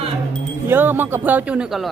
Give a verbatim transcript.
เยอะมันกระเพราจุนึกอร่อย